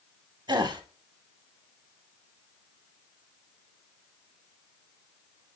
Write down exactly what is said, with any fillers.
Ugh.